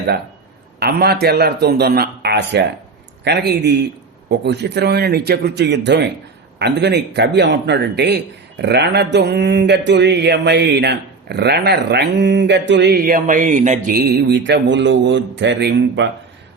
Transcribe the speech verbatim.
అమ్మ తెల్లారుతోందన్న ఆశ. కనుక ఇది ఒక విచిత్రమైన నిత్యకృత్య యుద్ధమే. అందుకని కవి ఏమంటున్నాడంటే, రణతుంగతుల్యమైన రణరంగతుల్యమైన జీవితములు ఉద్ధరింప